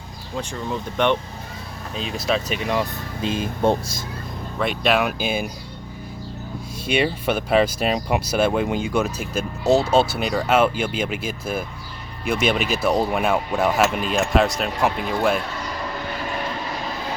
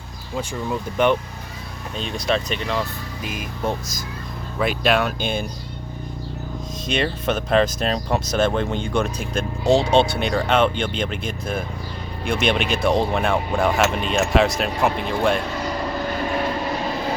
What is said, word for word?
once you remove the belt, and you can start taking off the bolts right down in here for the power steering pump, so that way when you go to take the old alternator out, you'll be able to get the you'll be able to get the old one out without having the uh, power steering pumping your way.